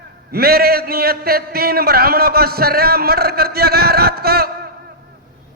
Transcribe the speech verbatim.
मेरे नियत तीन ब्राह्मणों को सरेआम मर्डर कर दिया गया रात को।